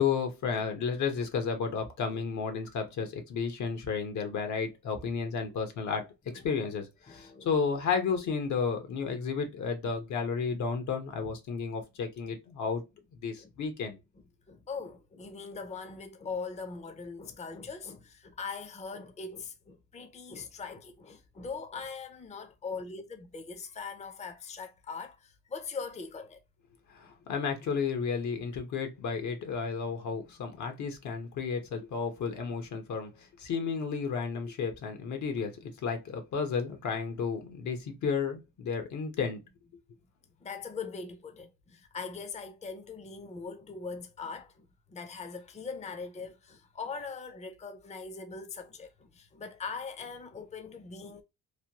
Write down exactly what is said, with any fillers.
So, fr- let us discuss about upcoming modern sculptures exhibition, sharing their varied opinions and personal art experiences. So, have you seen the new exhibit at the gallery downtown? I was thinking of checking it out this weekend. Oh, you mean the one with all the modern sculptures? I heard it's pretty striking. Though I am not always the biggest fan of abstract art, what's your take on it? I'm actually really intrigued by it. I love how some artists can create such powerful emotions from seemingly random shapes and materials. It's like a puzzle trying to decipher their intent. That's a good way to put it. I guess I tend to lean more towards art that has a clear narrative or a recognizable subject, but I am open to being